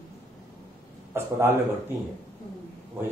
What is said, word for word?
अस्पताल में भर्ती हैं।